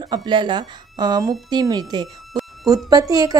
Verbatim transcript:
आपल्याला मुक्ती मिळते। उत्पत्ती एक